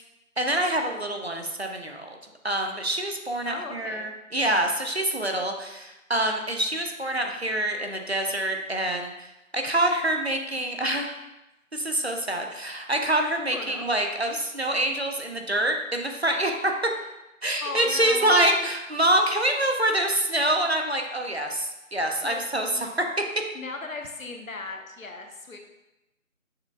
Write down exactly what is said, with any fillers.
And then I have a little one, a seven-year-old, um, but she was born out Oh, okay. here yeah, so she's little, um, and she was born out here in the desert, and I caught her making this is so sad. I caught her Oh, making, no. like, uh, snow angels in the dirt in the front yard, Oh, and she's no. like, "Mom, can we move where there's snow?" And I'm like, "Oh, yes, yes, I'm so Well, sorry." now that I've seen that, yes, we